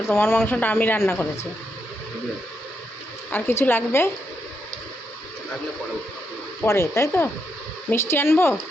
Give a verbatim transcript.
তোমার মাংসটা আমি রান্না করেছি। আর কিছু লাগবে? পরে, তাই তো? মিষ্টি আনবো?